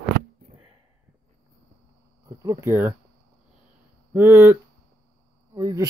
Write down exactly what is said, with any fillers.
Quick look here. Uh, we just